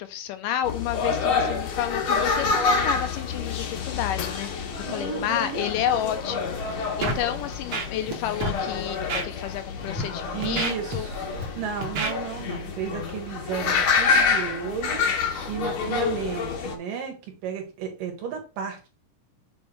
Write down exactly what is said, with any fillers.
profissional, uma vez que você me falou que você estava sentindo dificuldade, né? Eu falei, Má, ele é ótimo. Então, assim, ele falou que vai ter que fazer algum procedimento. Não, não, não, não. Fez aquele exame de olho e na fila médica, né? Que pega é, é toda a parte